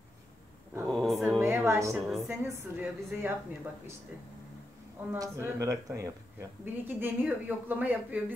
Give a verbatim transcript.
Oo. Isırmaya başladı. Seni ısırıyor. Bize yapmıyor bak işte. Ondan sonra... Öyle meraktan yapıyor ya. Bir iki deniyor, bir yoklama yapıyor.